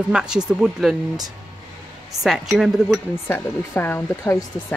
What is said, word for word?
matches the woodland set. Do you remember the woodland set that we found, the coaster set?